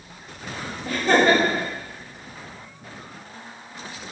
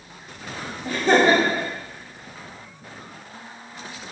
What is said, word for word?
(no speech)